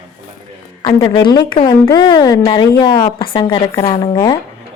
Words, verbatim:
அந்த வெள்ளைக்கு வந்து நிறையா பசங்க இருக்கிறானுங்க.